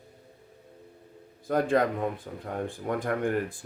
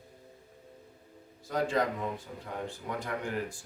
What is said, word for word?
So I drive him home sometimes. One time they did